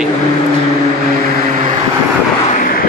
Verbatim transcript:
you.